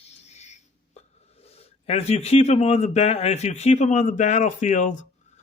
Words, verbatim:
And if you keep him on the ba- if you keep him on the battlefield